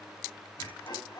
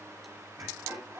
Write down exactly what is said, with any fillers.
(no speech)